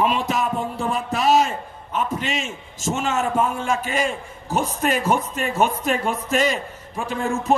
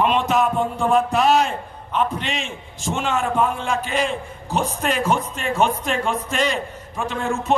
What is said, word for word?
মমতা বন্দ্যোপাধ্যায় আপনি সোনার বাংলাকে ঘষতে ঘষতে ঘষতে ঘষতে প্রথমে রূপ